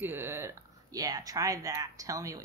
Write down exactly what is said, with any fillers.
Good. Yeah, try that. Tell me what